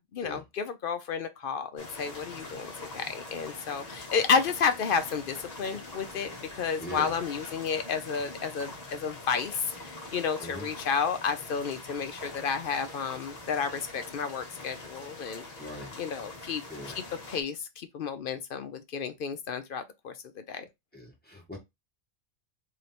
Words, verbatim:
you know, give a girlfriend a call and say, "What are you doing today?" And so, eh, I just have to have some discipline with it because while Yeah. I'm using it as a as a as a vice, you know, to Mhm. reach out, I still need to make sure that I have, um that I respect my work schedule and, Right. you know, keep Yeah. keep a pace, keep a momentum with getting things done throughout the course of the day. Yeah. Well